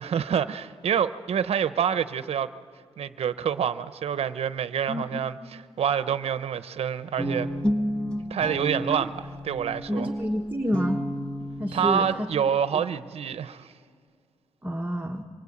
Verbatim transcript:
因为因为他有八个角色要那个刻画嘛，所以我感觉每个人好像挖的都没有那么深，而且拍的有点乱吧，对我来说。它就是一个季吗？它有好几季。啊。